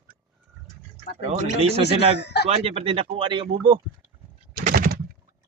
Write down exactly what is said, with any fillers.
Pero liso sila kuan di pati nakuha ni bubo.